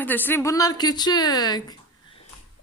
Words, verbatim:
Nesrin bunlar küçük.